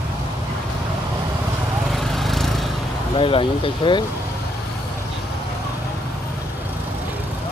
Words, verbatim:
Đây là những tài xế